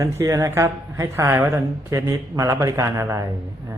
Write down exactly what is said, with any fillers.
ทันทีนะครับให้ทายว่าตอนเคสนี้มารับบริการอะไร